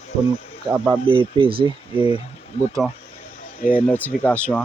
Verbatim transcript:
pou nou kapab pe peze e bouton e notifikasyon